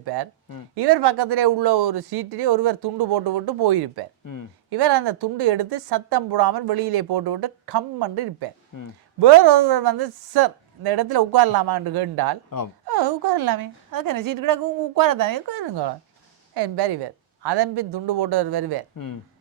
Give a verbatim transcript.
இருப்பார். இவர் பக்கத்திலே உள்ள ஒரு சீட்டிலே ஒருவர் துண்டு போட்டு விட்டு போயிருப்பார். இவர் அந்த துண்டு எடுத்து சத்தம் போடாமல் வெளியிலே போட்டு விட்டு கம் என்று இருப்பார். வேறொருவர் வந்து சார் இந்த இடத்துல உட்காரலாமா என்று கேட்டால் உட்காரலாமே, அதுக்கு என்ன சீட்டு கிடக்கு உட்காரத்தானே உட்காருங்க என்பார் இவர். அதன் பின் துண்டு போட்டவர் வருவார்.